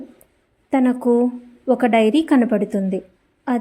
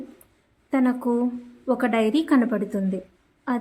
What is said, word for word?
తనకు ఒక డైరీ కనపడుతుంది.